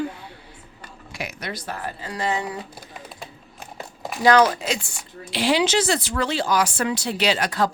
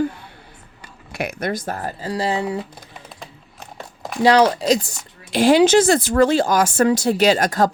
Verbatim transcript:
Okay, there's that. And then now it's Hinges. It's really awesome to get a couple